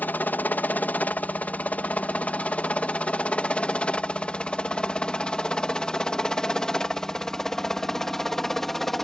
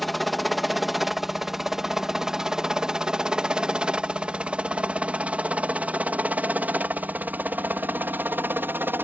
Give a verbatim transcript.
(no speech)